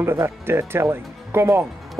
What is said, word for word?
under that uh, telly. Come on.